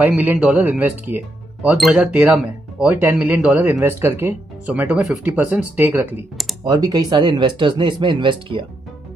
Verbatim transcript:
Five million dollar invest किए और दो हज़ार तेरह में और टेन मिलियन डॉलर इन्वेस्ट करके जोमेटो में फिफ्टी परसेंट स्टेक रख ली और भी कई सारे इन्वेस्टर्स ने इसमें इन्वेस्ट किया।